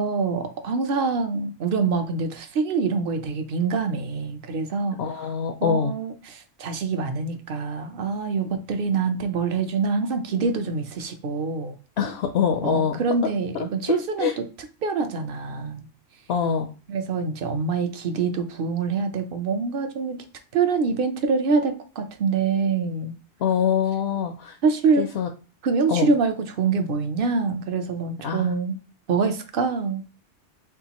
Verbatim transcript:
어 항상 우리 엄마가 근데 생일 이런 거에 되게 민감해. 그래서 어, 어. 어 자식이 많으니까 '아 요것들이 나한테 뭘 해 주나.' 항상 기대도 좀 있으시고. 어 어. 그런데 이번 칠수는 또 특별하잖아. 어. 그래서 인제 엄마의 기대도 부응을 해야 되고 뭔가 좀 이렇게 특별한 이벤트를 해야 될 것 같은데 어. 사실 그래서 "금융치료 어. 말고 좋은 게 뭐 있냐?" 그래서 뭐 아. 좀 뭐가 있을까?